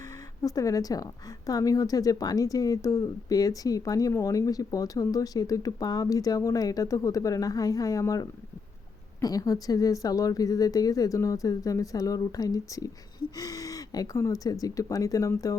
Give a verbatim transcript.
বুঝতে পেরেছ? তো আমি হচ্ছে যে পানি যেহেতু পেয়েছি, পানি আমার অনেক বেশি পছন্দ, সেহেতু একটু পা ভিজাবো না এটা তো হতে পারে না। হাই হাই আমার হচ্ছে যে সালোয়ার ভিজে যাইতে গেছে, এই জন্য হচ্ছে যে আমি সালোয়ার উঠাই নিচ্ছি। এখন হচ্ছে যে একটু পানিতে নামতে